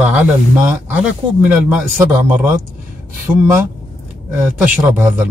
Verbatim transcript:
على الماء، على كوب من الماء سبع مرات، ثم تشرب هذا الماء.